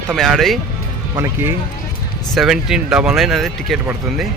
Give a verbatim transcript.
మొత్తం యాడ్ అయ్యి మనకి సెవెంటీన్ డబల్ నైన్ అనేది టికెట్ పడుతుంది.